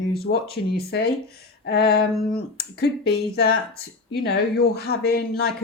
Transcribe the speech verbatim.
who's watching, you see, um, could be that, you know, you're having like